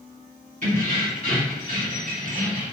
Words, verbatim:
(no speech)